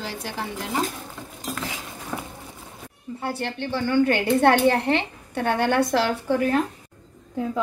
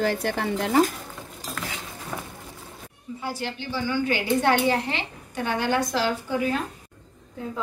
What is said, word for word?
ठेवायचं कांद्याला। भाजी आपली बनवून रेडी झाली आहे, तर आता याला सर्व करूया।